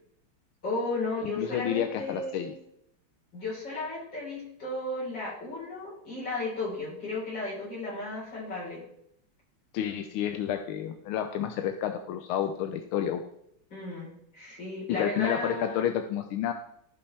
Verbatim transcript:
Oh, no, yo Incluso diría que hasta las solamente, seis. yo solamente he visto la uno y la de Tokio. Creo que la de Tokio es la más salvable. Sí, sí, es la que, es la que más se rescata por los autos, la historia, uf. Mm, sí, y la que al final aparezca verdad, Toretto como si nada.